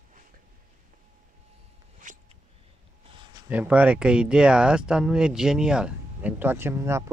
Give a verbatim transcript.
Mi pare că ideea asta nu e genială. Ne întoarcem înapoi.